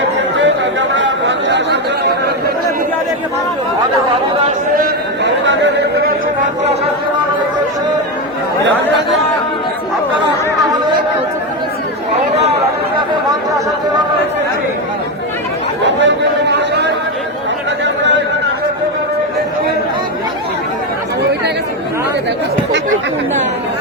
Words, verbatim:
দেখো